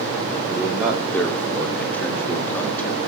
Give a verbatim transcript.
will not therefore enter into a contract